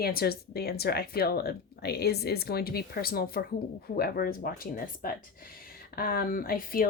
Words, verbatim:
The answer, the answer I feel is is going to be personal for who, whoever is watching this, but um, I feel